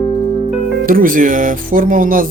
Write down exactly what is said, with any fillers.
Друзі, форма у нас